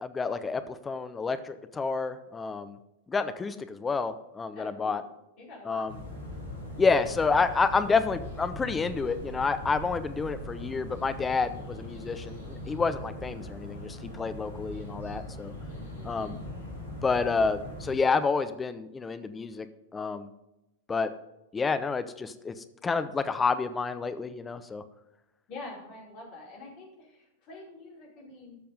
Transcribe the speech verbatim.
I've got like an Epiphone electric guitar. Um, I've got an acoustic as well um, that I bought. Um, yeah, so I, I, I'm definitely, I'm pretty into it. You know, I, I've only been doing it for a year, but my dad was a musician. He wasn't like famous or anything, just he played locally and all that. So, um, but uh, so yeah, I've always been, you know, into music. Um, but yeah, no, it's just, it's kind of like a hobby of mine lately, you know. So. Yeah, I love that, and I think playing music. I mean,